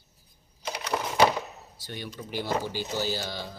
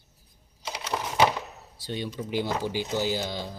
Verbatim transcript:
So yung problema po dito ay uh,